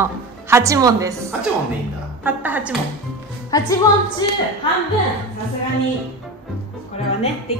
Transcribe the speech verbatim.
はち問です。はち問でいいんだ。たったはち問。はち問中半分さすがにこれはねでき